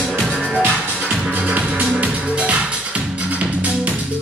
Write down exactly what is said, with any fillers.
(no speech)